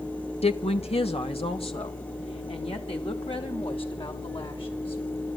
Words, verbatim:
Dick winked his eyes also, and yet they looked rather moist about the lashes.